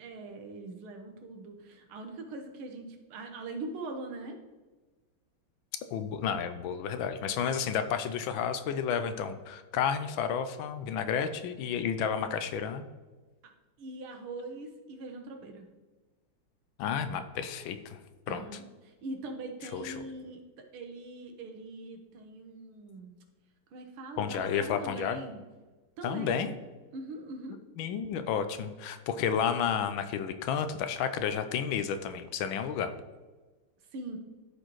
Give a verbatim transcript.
É, eles levam tudo. A única coisa que a gente... Além do bolo, né? O, não, é o bolo, verdade. Mas pelo menos assim, da parte do churrasco, ele leva então carne, farofa, vinagrete e ele dava macaxeira, né? E arroz e feijão tropeiro. Ah, mas perfeito. Pronto. E também Show, show. tem. Ele, ele tem um. Como é que Pão fala? de alho, eu ia falar Arroz pão de alho. também. Também. Também. Uhum, uhum. Ih, ótimo. Porque lá na, naquele canto da chácara já tem mesa também, não precisa nem alugar. Sim.